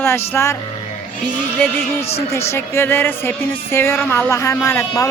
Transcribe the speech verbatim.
Arkadaşlar bizi izlediğiniz için teşekkür ederiz. Hepinizi seviyorum. Allah'a emanet.